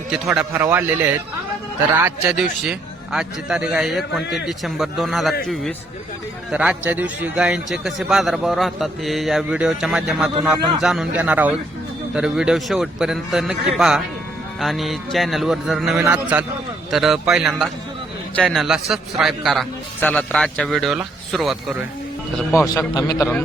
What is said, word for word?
ते थोड्याफार वाढलेले आहेत. तर आजच्या दिवशी आजची तारीख आहे एकोणतीस डिसेंबर दोन हजार चोवीस. तर आजच्या दिवशी गायींचे कसे बाजारभाव राहतात हे या व्हिडिओच्या माध्यमातून आपण जाणून घेणार आहोत. तर व्हिडिओ शेवटपर्यंत नक्की पहा आणि चॅनलवर जर नवीन असाल तर पहिल्यांदा चॅनलला सबस्क्राईब करा. चला तर आजच्या व्हिडिओला सुरुवात करूया. तर पाहू शकता मित्रांनो